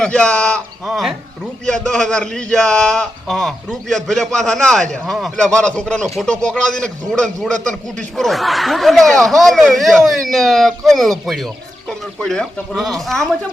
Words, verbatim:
રૂપિયા દસ હજાર લઈ જા રૂપિયા ભલે પાછા ના આલ્યા એટલે મારા છોકરાનો ફોટો પકડાવી ને જોડે જોડે તને કુટીશ પરો હા કમેલો પડ્યો કમેલો પડ્યો આમ